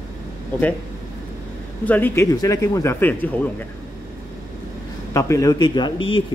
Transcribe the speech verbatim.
OK， 咁所以呢幾條色咧，基本上係非常之好用嘅。特別你要記住啊，呢條